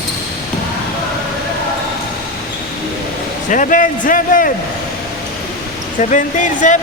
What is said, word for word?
Seven, seven. Seventeen, seven.